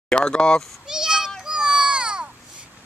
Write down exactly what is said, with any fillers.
Yargov.